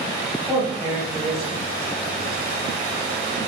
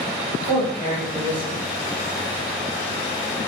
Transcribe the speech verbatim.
fourth characteristic.